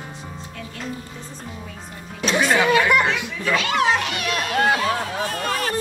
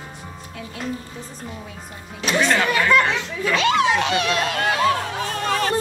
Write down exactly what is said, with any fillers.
And in this is Norway, so I'm taking. You're gonna have nightmares.